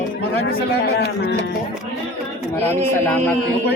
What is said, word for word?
Maraming salamat. Maraming salamat.